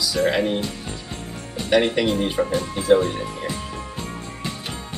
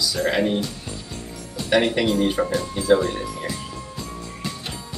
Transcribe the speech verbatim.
or any anything you need from him, he's always in here.